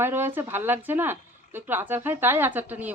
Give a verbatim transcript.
রয়েছে, ভাল লাগছে না, তো একটু আচার খাই, তাই আচারটা নিয়ে